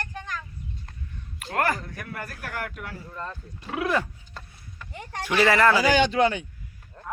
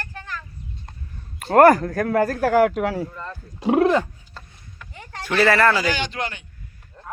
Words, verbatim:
ও magic দেখা একটুখানি ছুটে দেয় না না জোড়া নেই